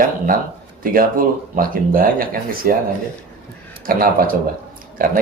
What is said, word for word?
enam tiga puluh makin banyak yang kesiangan ya. Kenapa coba? Karena